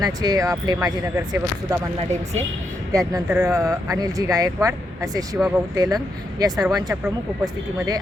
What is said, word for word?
चे आपले माजी नगरसेवक सुदामांना डेमसे, त्यानंतर अनिलजी गायकवाड, असे शिवाभाऊ तेलंग या सर्वांच्या प्रमुख उपस्थितीमध्ये